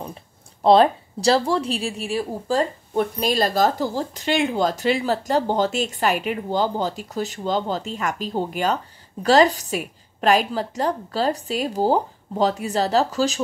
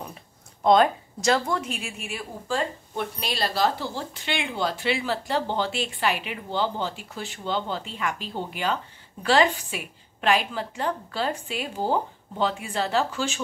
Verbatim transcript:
Sound. और जब वो धीरे धीरे ऊपर उठने लगा तो वो थ्रिल्ड हुआ। थ्रिल्ड मतलब बहुत ही एक्साइटेड हुआ, बहुत ही खुश हुआ, बहुत ही हैप्पी हो गया, गर्व से। प्राइड मतलब गर्व से वो बहुत ही ज़्यादा खुश